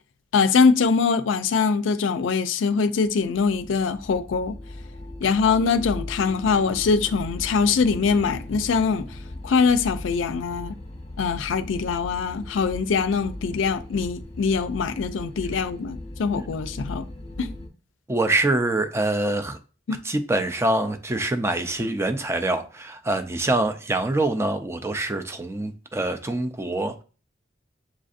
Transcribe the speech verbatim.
呃，像周末晚上这种，我也是会自己弄一个火锅，然后那种汤的话，我是从超市里面买，那像那种快乐小肥羊啊，呃，海底捞啊，好人家那种底料，你你有买那种底料吗？做火锅的时候？我是呃，基本上只是买一些原材料。呃，你像羊肉呢，我都是从呃中国